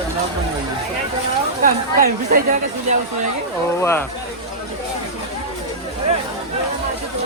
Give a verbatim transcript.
Kaya bisa jaga kasi liaw sa lagi. Oh, wow.